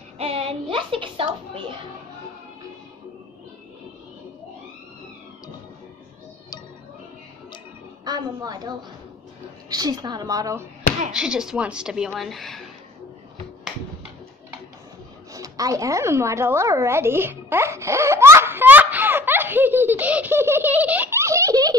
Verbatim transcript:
And let's take a selfie. I'm a model. She's not a model. She just wants to be one. I am a model already.